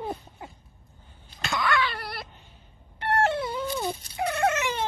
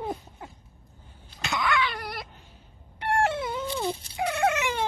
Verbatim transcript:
(no speech)